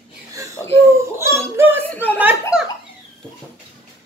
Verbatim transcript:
Okay. Oh no, it's not my fault.